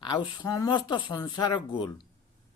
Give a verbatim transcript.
ଆଉ ସମସ୍ତ ସଂସାର ଗୋଲ।